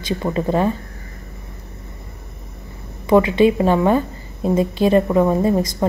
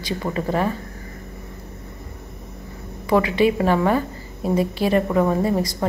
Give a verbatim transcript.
வச்சு போட்டுக்கிறேன். போட்டுட்டு இப்போ நம்ம இந்த கீரை கூட வந்து மிக்ஸ் பண்ணி